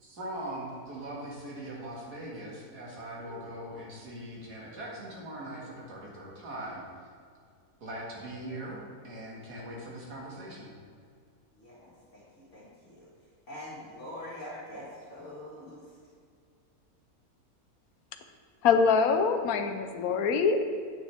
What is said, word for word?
from the lovely city of Las Vegas, as I will go and see Janet Jackson tomorrow night for the thirty-third time. Glad to be here and can't wait for this conversation. Yes, thank you, thank you. And Lori, our guest host. Hello, my name is Lori.